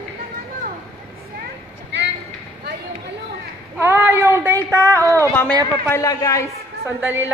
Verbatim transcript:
Ah, yung data. Oh, mamaya pa pala guys. Sandali lang.